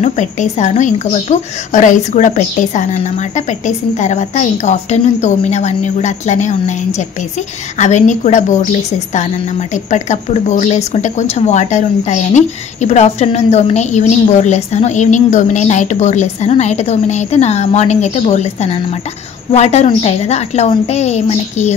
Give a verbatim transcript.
పెట్టేశాను. ఇంకొకటి రైస్ కూడా పెట్టేశాను అన్నమాట. పెట్టేసిన తర్వాత ఇంకా ఆఫ్టర్నూన్ తోమినవన్నీ కూడా అట్లనే ఉన్నాయని చెప్పేసి అవన్నీ కూడా బోర్లు వేసేస్తాను అన్నమాట. ఇప్పటికప్పుడు బోర్లు వేసుకుంటే కొంచెం వాటర్ ఉంటాయని ఇప్పుడు ఆఫ్టర్నూన్ దోమినే ఈవినింగ్ బోర్లు వేస్తాను, ఈవినింగ్ దోమినే నైట్ బోర్లు వేస్తాను, నైట్ దోమినే అయితే నా మార్నింగ్ అయితే బోర్లు వేస్తాను అనమాట. వాటర్ ఉంటాయి కదా, అట్లా ఉంటే మనకి